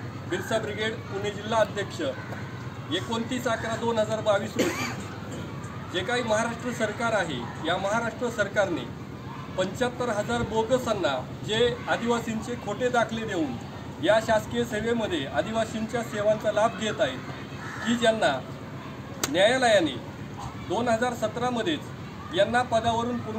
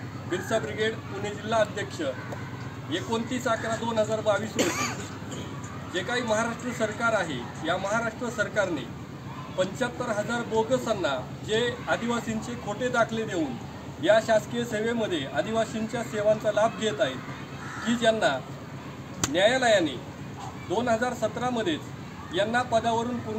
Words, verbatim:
Birsa brigade Pune जिल्हा अध्यक्ष एकोणतीस अकरा दोन हजार बावीस रोजी जे काही महाराष्ट्र सरकार आहे या महाराष्ट्र सरकारने पंच्याहत्तर हजार बोगसांना जे आदिवासींचे खोटे दाखले देऊन या शासकीय सेवेमध्ये आदिवासींच्या सेवांचा लाभ घेत आहेत की ज्यांना न्यायालयाने दोन हजार सतरामध्येच यांना पदावरून